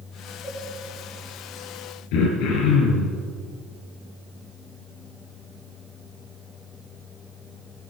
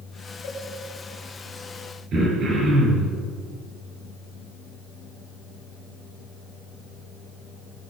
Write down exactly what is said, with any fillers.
(no speech)